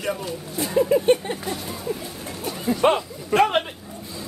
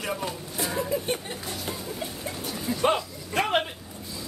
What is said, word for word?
Chiamo. Oh, no,